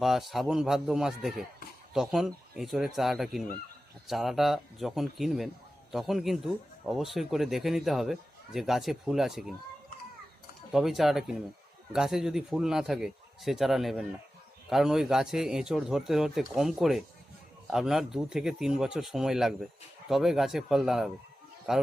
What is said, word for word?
বা শ্রাবণ ভাদ্র মাস দেখে তখন এঁচোড়ের চারাটা কিনবেন। আর চারাটা যখন কিনবেন তখন কিন্তু অবশ্যই করে দেখে নিতে হবে যে গাছে ফুল আছে কিনা, তবেই চারাটা কিনবেন। গাছে যদি ফুল না থাকে সে চারা নেবেন না, কারণ ওই গাছে এঁচোড় ধরতে ধরতে কম করে আপনার দু থেকে তিন বছর সময় লাগবে, তবে গাছে ফল দাঁড়াবে।